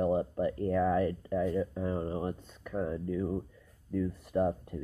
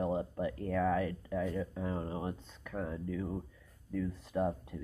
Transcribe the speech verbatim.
Philip, but yeah, I, I, I don't know, it's kind of new, new stuff to